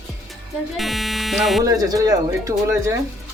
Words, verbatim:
না ভুল হয়েছে, চলে যাও, একটু ভুল হয়েছে।